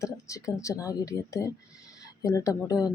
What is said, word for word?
Chicken ಚೆನ್ನಾಗಿ ಹಿಡಿಯುತ್ತೆ. ಎಲ್ಲ ಟೊಮೊಟೊ